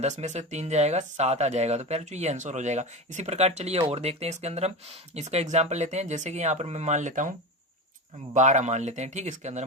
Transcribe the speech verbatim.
दस में से तीन जाएगा, सात आ जाएगा, तो प्यारे बच्चों ये आंसर हो जाएगा। इसी प्रकार चलिए और देखते हैं इसके अंदर हम इसका एग्जाम्पल लेते हैं। जैसे कि यहाँ पर मैं मान लेता हूँ बारह मान लेते हैं, ठीक। इसके अंदर